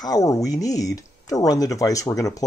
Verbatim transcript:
power we need to run the device we're going to plug